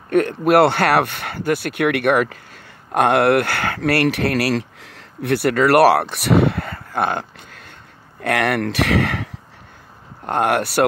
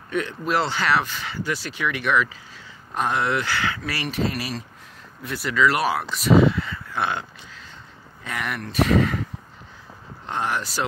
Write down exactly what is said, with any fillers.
we'll have the security guard uh, maintaining visitor logs. Uh, and uh, so